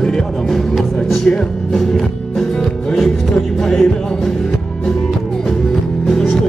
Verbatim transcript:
Рядом, а зачем? Никто не поймет.